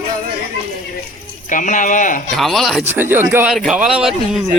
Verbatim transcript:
கமலாவா கமலா அச்சோ இங்க பாரு கமலா